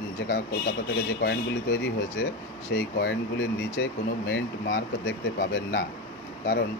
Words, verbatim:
যেটা কলকাতা থেকে যে কয়েনগুলি তৈরি হয়েছে সেই কয়েনগুলির নিচে কোনো মেন্ট মার্ক দেখতে পাবেন না, কারণ